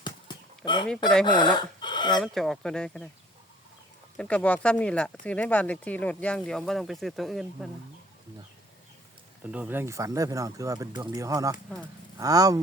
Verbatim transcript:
ก็บ่มีผู้ใดฮู้เนาะว่ามันจะออกตัวใดก็ได้เพิ่นก็บอกซ้ำนี่ล่ะซื้อในบ้านเลขที่รถอย่างเดียวบ่ต้องไปซื้อตัวอื่นเพิ่นน่ะโดนๆไปเรื่องฝันเด้อพี่น้องถือว่าเป็นดวงดีของเฮาเนาะอ้าว